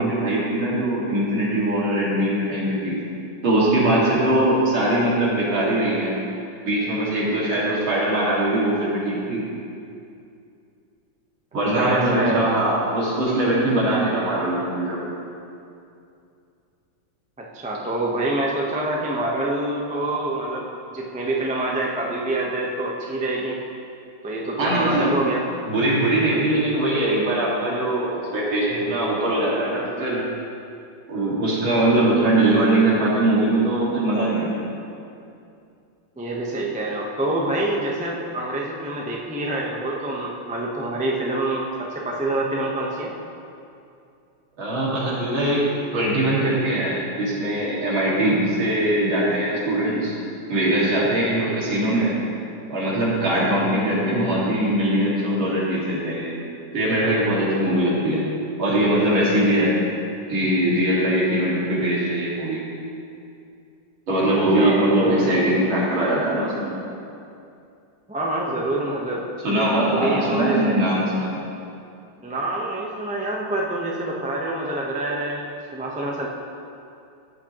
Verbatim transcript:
Type की ना जो इन्फिनिटी वॉर और एंड गेम के टाइम पे थी। तो उसके बाद से तो सारी मतलब बेकार ही रही है। बीच में बस एक दो शायद वो स्पाइडरमैन आ गई थी, वो फिर भी ठीक थी, वरना मतलब ऐसा उस उस लेवल की बना नहीं था मार्वल अभी तक। अच्छा, तो भाई मैं सोच रहा था कि मार्वल तो मतलब जितने भी फिल्म आ जाए कभी भी आ जाए तो अच्छी ही रहेगी। तो ये तो हाँ थोड़ा नहीं गलत हो मतलब गया। बुरी बुरी नहीं थी, लेकिन वही है, एक बार आपका जो एक्सपेक्टेशन इतना ऊपर हो जाता है ना, तो फिर उ- उसका मतलब उतना डिलीवर नहीं कर पाते मूवी में, तो फिर मजा नहीं आता। ये भी सही कह रहे हो। तो भाई जैसे अब अंग्रेजी फिल्में देख ही रहे हो तो म- मतलब तुम्हारी फिल्म सबसे पसंदीदा फिल्म कौन सी है? अ, पसंदीदा एक ट्वेंटी वन करके है, जिसमें एम आई टी से जाते हैं स्टूडेंट्स, वेगस जाते हैं एक कसिनो में, और मतलब कार्ड काउंटिंग करके बहुत ही मिलियंस ऑफ डॉलर जीत लेते हैं ये। तो ये मेरे को एक बहुत अच्छी मूवी लगती है। और ये मतलब ऐसी भी है कि रियल लाइफ इवेंट पे बेस्ड है ये मूवी। तो मतलब वो भी अच्छा, एक मतलब तो एक्साइटिंग फैक्टर आ जाता है ना उसमें। हाँ हाँ जरूर, मतलब सुना होगा, अभी आपने तुम सुना है, जैसे नाम इसका? नाम नहीं सुना यार, पर तुम जैसे बता रहे हो मुझे लग रहा है सुना सुना सा